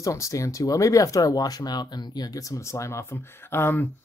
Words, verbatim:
don't stand too well. Maybe after I wash them out and, you know, get some of the slime off them. Um,